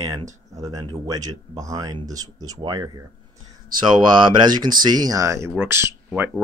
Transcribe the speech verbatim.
and other than to wedge it behind this this wire here. So, uh, but as you can see, uh, it works.